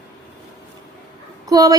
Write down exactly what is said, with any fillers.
Kovai